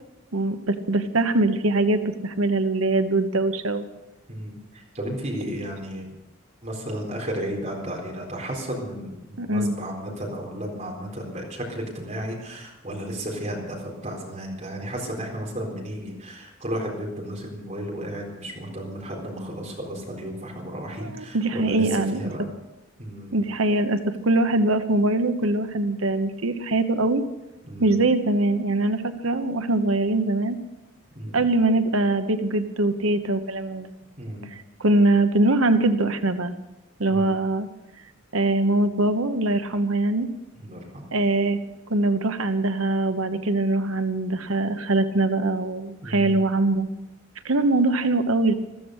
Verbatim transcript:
مم، بس بستحمل في حاجات بستحملها، الولاد والدوشة. مم. طب انت يعني مثلا آخر عيد عدى علينا ده، حاسة إن مم. المناسبة عامة أو اللمة عامة بقت شكل اجتماعي، ولا لسه فيها الدفى بتاع زمان ده؟ يعني حاسة إن إحنا مثلا بنيجي كل واحد بيفضل ماسك موبايله وقاعد مش مهتم لحد ما خلاص خلصنا اليوم فإحنا مروحين، دي ولا لسه حقيقة للأسف. فيها؟ مم. دي حقيقة للأسف، كل واحد بقى في موبايله وكل واحد نسيه في حياته قوي. مش مم. زي زمان. يعني أنا فاكرة واحنا صغيرين زمان، مم. قبل ما نبقى بيت جد وتيتا وكلام من ده، مم. كنا بنروح عند جده احنا بقى، اللي هو مم. آه، مامة بابا الله يرحمها يعني. الله يرحمه. آه، كنا بنروح عندها وبعد كده نروح عند خ- خالتنا بقى وخاله مم. وعمه. فكان الموضوع حلو قوي.